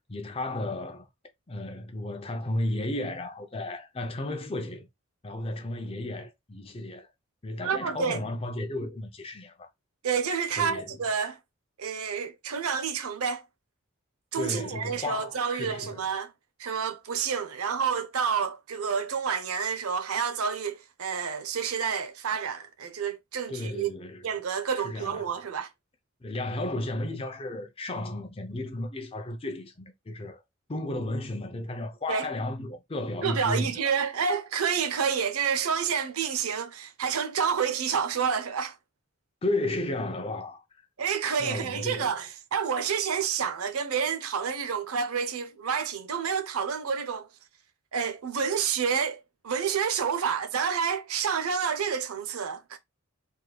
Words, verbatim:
以他的呃，如果他成为爷爷，然后再呃成为父亲，然后再成为爷爷一系列，因为大概哦，朝鲜对王朝也就这么几十年吧，对，就是他这所以个呃成长历程呗。中青对这个年的时候花遭遇了什是的是的。么什么不幸，然后到这个中晚年的时候还要遭遇呃随时代发展，呃这个政局对对对对，变革各种折是这样的。磨是吧？对两条主线嘛，一条是上层的建筑，一层一条是最底层的，就是中国的文学嘛，这它叫花开对，两朵，各表一各表一枝。枝，哎，可以可以，就是双线并行，还成章回体小说了是吧？对，是这样的哇。哎，可以可以，那我们这个，就哎，我之前想的跟别人讨论这种 collaborative writing 都没有讨论过这种，呃，文学文学手法，咱还上升到这个层次，